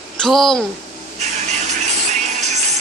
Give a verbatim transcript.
ธง